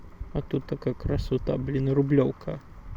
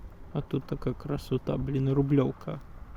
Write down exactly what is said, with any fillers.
А тут така красота, блін, Рубльовка.